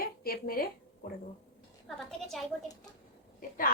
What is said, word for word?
Tape মেরে করে দেবো। বাবা থেকে চাইবো টেপটা টেপটা